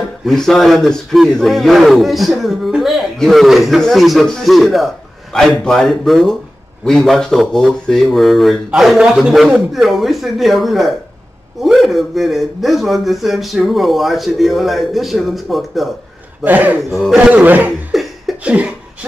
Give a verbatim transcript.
We saw it on the screen. It's like, yo, this shit is lit. Yo, this scene looks sick. I bought it, bro. We watched the whole thing. Where we're I watched the film. Yo, we sit there. We like, wait a minute. This was the same shit we were watching. Yo, like this shit looks fucked up. But anyways, oh, anyway, she.